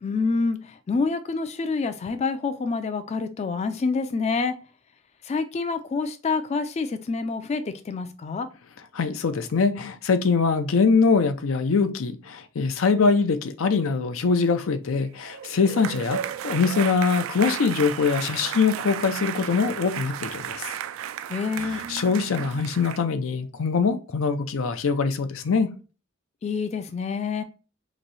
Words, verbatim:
うーん、農薬の種類や栽培方法までわかると安心ですね。最近はこうした詳しい説明も増えてきてますか？はい、そうですね。最近は原農薬や有機、えー栽培歴ありなど表示が増えて、生産者やお店が詳しい情報や写真を公開することも多くなっているようです。へえ、消費者の安心のために今後もこの動きは広がりそうですね。いいですね。